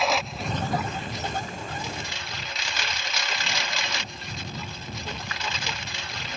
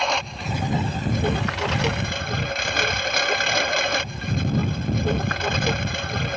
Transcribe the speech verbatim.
(no speech)